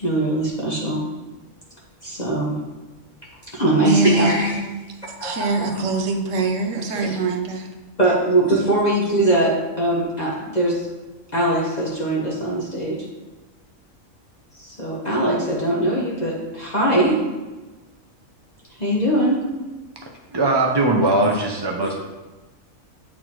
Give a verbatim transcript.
really, really special. So, um, I think I'll share a closing prayer. Sorry, Miranda. But before we do that, um, there's Alex has joined us on the stage. So, Alex, I don't know you, but hi. How you doing? Uh, I'm doing well. I was just, I was